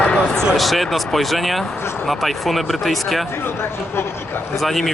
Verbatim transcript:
Jeszcze jedno spojrzenie na tajfuny brytyjskie. Za nimi